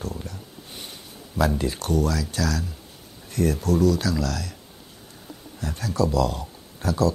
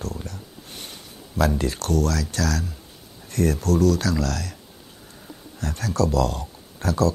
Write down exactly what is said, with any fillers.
ถูกแล้วบัณฑิตครูอาจารย์ที่เป็นผู้รู้ทั้งหลายนะท่านก็บอกท่านก็